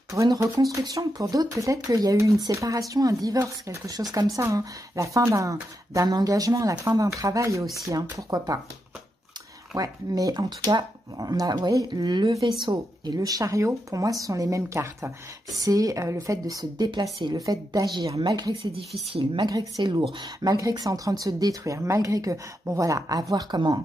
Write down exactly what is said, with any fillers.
pour une reconstruction. Pour d'autres, peut-être qu'il y a eu une séparation, un divorce, quelque chose comme ça. Hein. La fin d'un d'un engagement, la fin d'un travail aussi, hein, pourquoi pas. Ouais, mais en tout cas, on a, vous voyez, le vaisseau et le chariot, pour moi, ce sont les mêmes cartes. C'est euh, le fait de se déplacer, le fait d'agir, malgré que c'est difficile, malgré que c'est lourd, malgré que c'est en train de se détruire, malgré que, bon voilà, à voir comment,